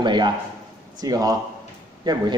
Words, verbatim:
味㗎，知㗎嗬？因為煤氣。